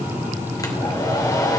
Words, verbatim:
(no speech)